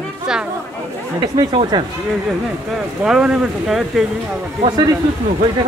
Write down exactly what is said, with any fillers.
चाड यसमै छौछन् यसमै बाह्र भने कसरी सुत्नु खोइ